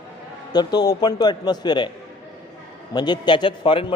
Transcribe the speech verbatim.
तर तो open to atmosphere आहे, म्हणजे त्याच्यात फॉरेन